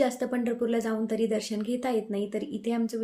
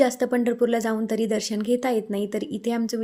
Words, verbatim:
जास्त पंढरपूरला जाऊन तरी दर्शन घेता येत नाही. तर इथे आमचं